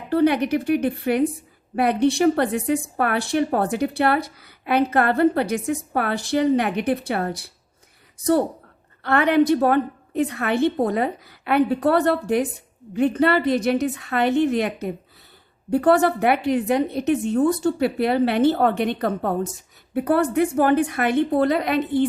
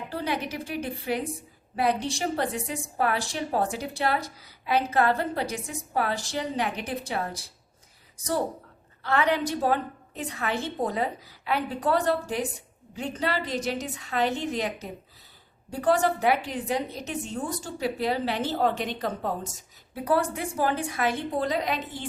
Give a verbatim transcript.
electronegativity difference, magnesium possesses partial positive charge and carbon possesses partial negative charge. So R M G bond is highly polar, and because of this Grignard reagent is highly reactive. Because of that reason it is used to prepare many organic compounds, because this bond is highly polar and easy